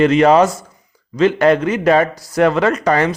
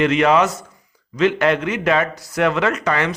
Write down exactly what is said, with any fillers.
areas will agree that several times